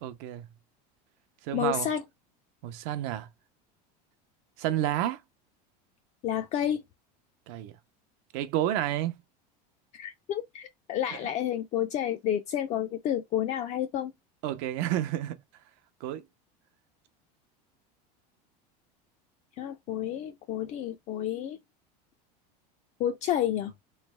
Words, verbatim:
Ok. Sơn Màu màu. xanh. Màu xanh à? Xanh lá. Lá cây. Cây à? Cây cối này. Lại lại thành cối chày để xem có cái từ cối nào hay không. Ok nhá. Cối. Nếu mà cối cối thì cối cối chày nhở?